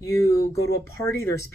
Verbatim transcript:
you go to a party, there's